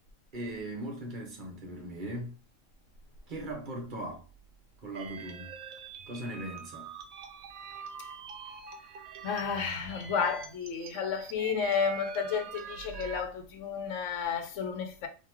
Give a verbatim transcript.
E molto interessante per me. Che rapporto ha con l'autotune? Cosa ne pensa? Ah, guardi, alla fine molta gente dice che l'autotune è solo un effetto.